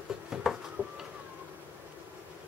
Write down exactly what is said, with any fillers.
(no speech)